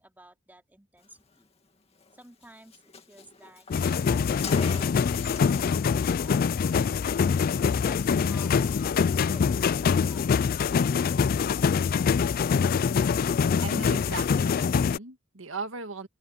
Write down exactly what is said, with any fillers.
about that intensity. Sometimes it feels like the world is quietly preparing for that unexpected outcome. I know exactly what you mean. The overwhelming